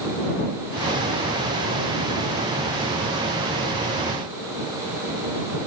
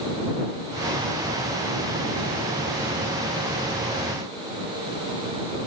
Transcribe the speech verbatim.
(no speech)